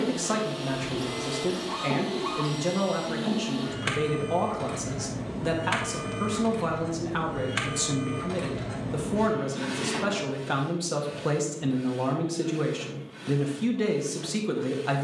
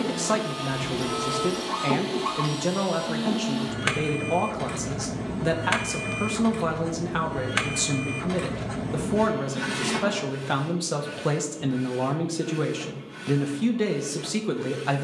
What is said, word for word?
excitement naturally existed, and, in the general apprehension which pervaded all classes, that acts of personal violence and outrage would soon be committed. The foreign residents especially found themselves placed in an alarming situation. In a few days subsequently, I